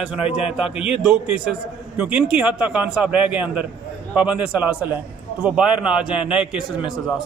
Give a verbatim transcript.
सुनाई जाए ताकि ये दो केसेस, क्योंकि इनकी हद तक खान साहब रह गए अंदर पाबंद सलासल हैं, तो वो बाहर ना आ जाएं, नए केसेस में सजा